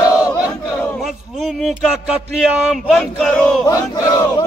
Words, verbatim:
बंद करो, मजलूमों का कत्लेआम बंद करो, बंद करो।